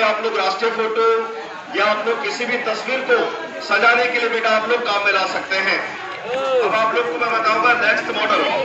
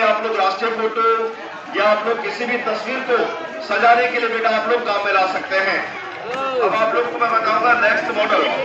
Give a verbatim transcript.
आप लोग राष्ट्रीय फोटो या आप लोग किसी भी तस्वीर को सजाने के लिए बेटा आप लोग काम में ला सकते हैं। अब आप लोग को मैं बताऊंगा नेक्स्ट मॉडल।